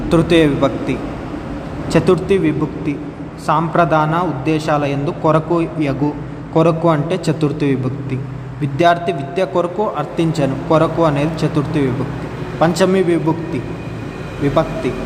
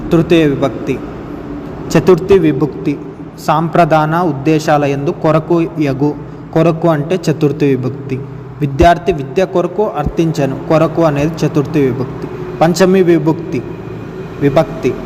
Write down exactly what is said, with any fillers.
తృతీయ విభక్తి. చతుర్థి విభక్తి. సాంప్రదాన ఉద్దేశాల యందు కొరకు యగు. కొరకు అంటే చతుర్థి విభక్తి. విద్యార్థి విద్య కొరకు అర్థించను. కొరకు అనేది చతుర్థి విభక్తి. పంచమి విభక్తి విభక్తి